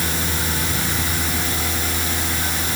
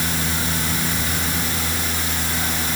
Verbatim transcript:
(no speech)